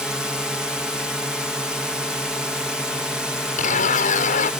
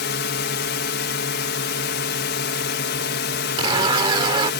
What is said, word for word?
(no speech)